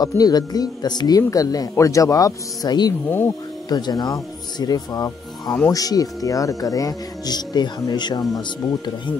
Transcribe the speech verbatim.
अपनी गलती तस्लीम कर लें और जब आप सही हों तो जनाब सिर्फ आप खामोशी इख्तियार करें, रिश्ते हमेशा मजबूत रहेंगे।